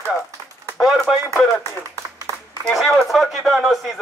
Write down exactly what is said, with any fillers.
Borba imperativ. I život svaki dan nosi iza